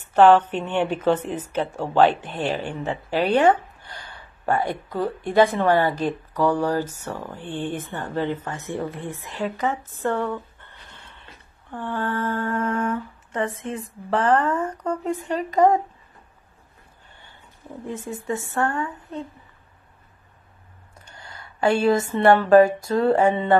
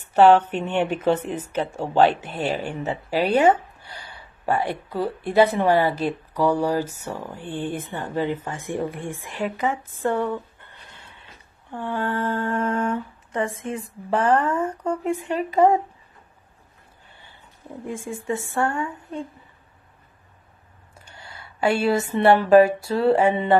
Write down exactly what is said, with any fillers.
stuff in here because it's got a white hair in that area. But it could, he doesn't want to get colored, so he is not very fussy of his haircut. So uh, that's his back of his haircut. This is the side. I use number two and number